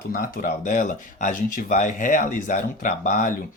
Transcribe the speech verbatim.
natural dela, a gente vai realizar um trabalho